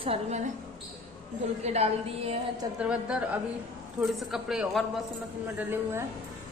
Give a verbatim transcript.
सारी मैंने धुल के डाल दिए हैं चादर वदर। अभी थोड़े से कपड़े और वॉशिंग मशीन में डले हुए हैं,